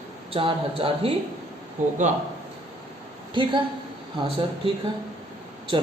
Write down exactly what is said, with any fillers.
चार हजार ही होगा। ठीक है, हाँ सर ठीक है।